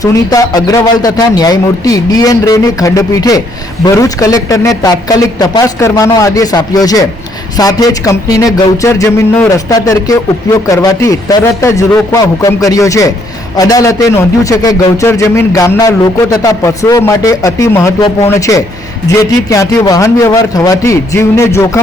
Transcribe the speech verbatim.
સુનીતા અગ્રવાલ તથા ન્યાયમૂર્તિ D N રેની ખંડપીઠે ભરૂચ કલેક્ટરને તાત્કાલિક તપાસ કરવાનો આદેશ આપ્યો છે। સાથે જ કંપનીને ગૌચર જમીનનો રસ્તા તરીકે ઉપયોગ કરવાથી તરત જ રોકવા હુકમ કર્યો છે। અદાલતે નોંધ્યું છે કે ગૌચર જમીન ગામના લોકો તથા પશુઓ માટે અતિ મહત્વપૂર્ણ છે, જેથી ત્યાંથી વાહન વ્યવહાર થવાથી જીવને જોખમ